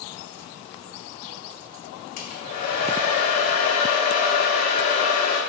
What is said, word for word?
(no speech)